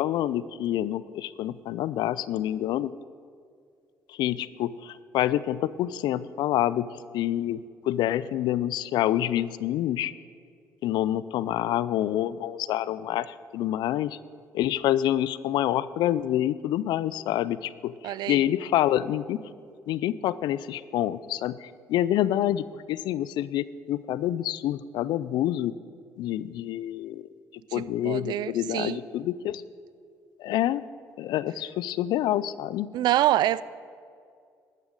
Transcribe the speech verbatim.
falando que, no, acho que foi no Canadá, se não me engano, que, tipo, quase oitenta por cento falava que se pudessem denunciar os vizinhos que não, não tomavam ou não usaram máscara e tudo mais, eles faziam isso com o maior prazer e tudo mais, sabe? Tipo, Olha aí. E aí ele fala, ninguém, ninguém toca nesses pontos, sabe? E é verdade, porque assim, você vê viu, cada absurdo, cada abuso de, de, de poder, de, poder, de autoridade, tudo que é, é, é, foi surreal, sabe? Não, é